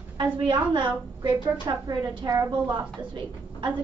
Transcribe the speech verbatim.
As we all know, Grape Brook suffered a terrible loss this week. As a